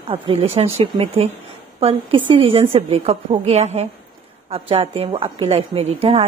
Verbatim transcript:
आप रिलेशनशिप में थे पर किसी रीजन से ब्रेकअप हो गया है, आप चाहते हैं वो आपकी लाइफ में रिटर्न आ